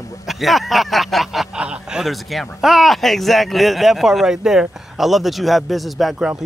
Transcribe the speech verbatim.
Yeah. Oh, there's a camera. Ah, exactly. That part right there. I love that you have business background people.